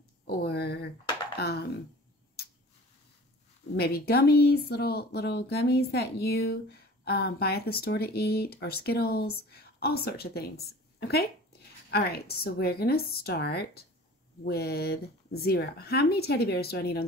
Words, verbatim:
or um, maybe gummies, little little gummies that you um, buy at the store to eat, or Skittles, all sorts of things. Okay? All right, so we're going to start with zero. How many teddy bears do I need on